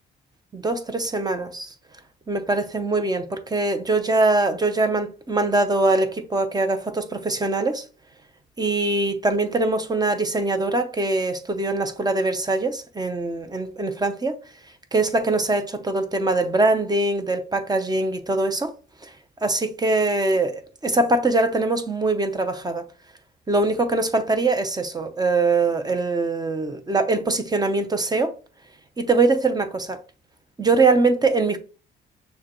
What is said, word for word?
Dos, tres semanas. Me parece muy bien, porque yo ya, yo ya he man- mandado al equipo a que haga fotos profesionales y también tenemos una diseñadora que estudió en la Escuela de Versalles en, en- en Francia, que es la que nos ha hecho todo el tema del branding, del packaging y todo eso. Así que esa parte ya la tenemos muy bien trabajada. Lo único que nos faltaría es eso, eh, el, la- el posicionamiento S E O. Y te voy a decir una cosa. Yo realmente en mi